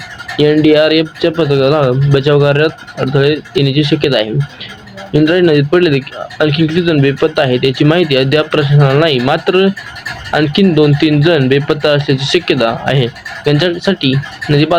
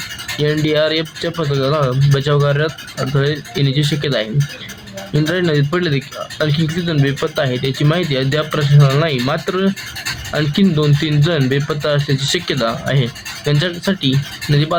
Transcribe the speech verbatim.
N D R एफच्या पथकाला बचाव कार्यात अडथळे येण्याची शक्यता आहे. इंद्रायणी नदीत पडलेले आणखी किती जण बेपत्ता आहेत याची माहिती अद्याप प्रशासनाला नाही. मात्र आणखीन दोन तीन जण बेपत्ता असल्याची शक्यता आहे. त्यांच्यासाठी नदी